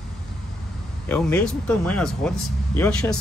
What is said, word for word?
É o mesmo tamanho as rodas. Eu achei essa